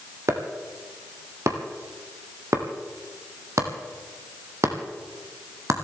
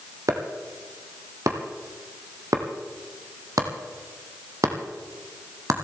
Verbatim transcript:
(no speech)